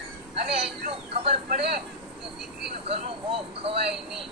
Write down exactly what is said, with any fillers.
અને એટલું ખબર પડે કે દીકરીનું ઘરનું બહુ ખવાય નહીં.